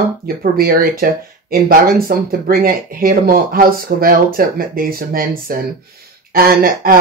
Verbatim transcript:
je proberen te in balance om te brengen, helemaal uitgeweld met deze mensen. En uh,